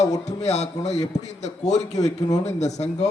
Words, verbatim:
ஒற்றுமை ஆக்கணும், எப்படி இந்த கோரிக்கை வைக்கணும்னு இந்த சங்கம்